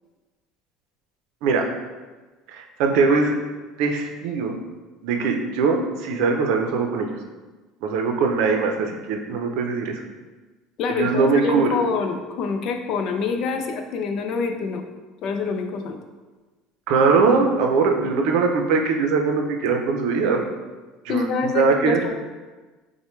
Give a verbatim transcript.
Mira, Santiago es testigo de que yo, si salgo, salgo solo con ellos. No salgo con nadie más, así que no me puedes decir eso. Claro, y Ellos no todos me salen cubren. con, ¿con qué? Con amigas y teniendo novio y tú no. Tú eres el único santo. Claro, amor, yo no tengo la culpa de que ellos hagan lo que quieran con su vida. Yo, ¿Tú sabes de nada qué que ver. pasó?